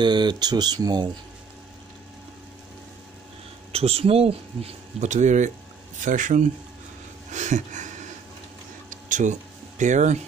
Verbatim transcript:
Uh, too small. Too small, but very fashion. To pair.